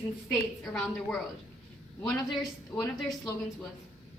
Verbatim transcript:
in states around the world. One of their one of their slogans was,